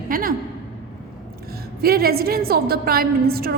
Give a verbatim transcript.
है ना। फिर residence of the prime minister